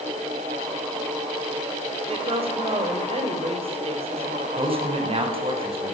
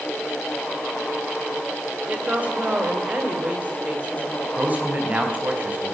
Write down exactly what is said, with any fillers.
It does, no, and, and wastes things. Those women now tortures me.